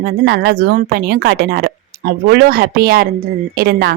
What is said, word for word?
வந்து நல்லா ஜூம் பண்ணியும் காட்டினார். அவ்வளோ ஹாப்பியாக இருந்து இருந்தாங்க.